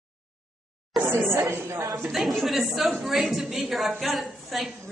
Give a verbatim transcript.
Thank you. It is so great to be here. I've got to thank